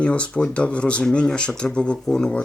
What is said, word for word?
І Господь дав розуміння, що треба виконувати